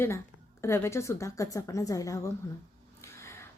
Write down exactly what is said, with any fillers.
ना रव्याचा सुद्धा कच्चापणा जायला हवं म्हणून.